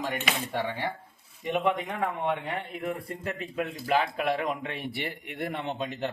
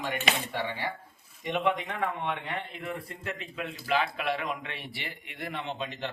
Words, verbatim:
நம்ம ரெடி பண்ணி தர்றேங்க. இதில் பார்த்தீங்கன்னா நம்ம பாருங்க, இது ஒரு சிந்தட்டிக் பெல்ட் பிளாக் கலரு ஒன்றரை இன்ச்சு இது நம்ம பண்ணி தரோம்.